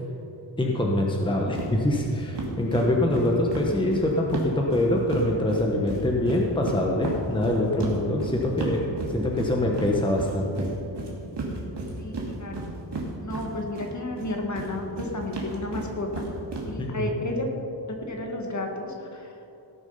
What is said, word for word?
inconmensurable. En cambio con los gatos pues sí, suelta un poquito pedo, pero mientras se alimenten bien, pasable, nada del otro mundo. Siento que, siento que eso me pesa bastante. Sí, claro. No, pues mira que mi hermana pues también tiene una mascota. Y a ella prefiere los gatos